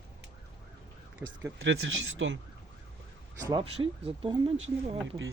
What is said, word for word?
тридцять шість тонн. Слабший, зато менше набагато.